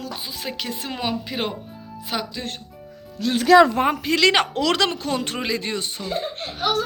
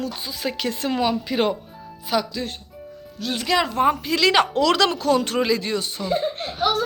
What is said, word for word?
Mutsuzsa kesin vampir o. Saklıyor şu an. Rüzgar, vampirliğini orada mı kontrol ediyorsun?